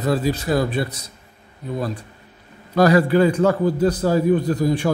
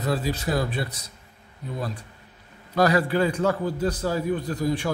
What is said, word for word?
For deep sky objects you want. I had great luck with this. I used it in